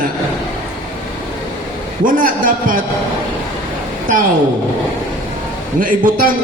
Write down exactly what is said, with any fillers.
wala dapat tao nga ibutang